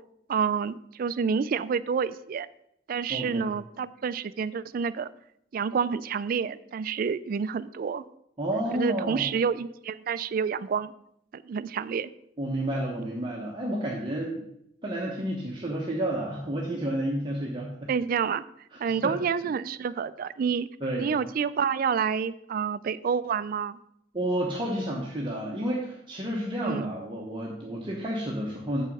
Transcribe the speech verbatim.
嗯，就是明显会多一些。但是呢，大部分时间就是那个阳光很强烈，但是云很多，就是同时哦，又阴天，但是又阳光很很强烈。我明白了，我明白了。哎，我感觉芬兰的天气挺适合睡觉的，我挺喜欢在阴天睡觉的。对，这样嘛，嗯，冬天是很适合的。你你有对，计划要来呃北欧玩吗？我超级想去的，因为其实是这样的，嗯我我我最开始的时候呢。